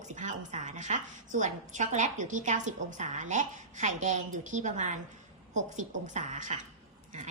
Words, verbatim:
สิบห้าองศานะคะส่วนช็อกโกแลตอยู่ที่เก้าสิบองศาและไข่แดงอยู่ที่ประมาณหกสิบองศาค่ะ